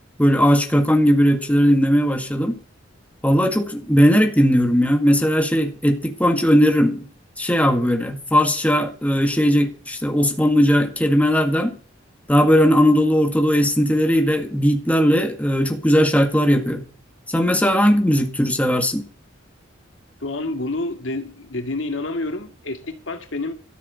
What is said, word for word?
Böyle Aşık Hakan gibi rapçileri dinlemeye başladım. Vallahi çok beğenerek dinliyorum ya. Mesela şey Etnik Punch'ı öneririm. Şey abi böyle Farsça, e, şeyce işte Osmanlıca kelimelerden daha böyle hani Anadolu Orta Doğu esintileriyle, beatlerle e, çok güzel şarkılar yapıyor. Sen mesela hangi müzik türü seversin? Şu an bunu de- dediğine inanamıyorum. Etnik Punch benim